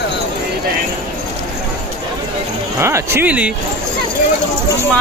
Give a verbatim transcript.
हाँ अच्छी मिली।